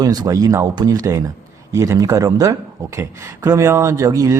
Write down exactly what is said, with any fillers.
소인수가 이 나 오분일 때에는. 이해됩니까, 여러분들? 오케이. 그러면 여기 일